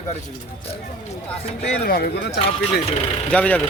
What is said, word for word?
simple ভাবে কোনো চাপই নেই, যাবে যাবে